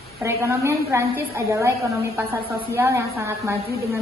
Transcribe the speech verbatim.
Perekonomian Prancis adalah ekonomi pasar sosial yang sangat maju dengan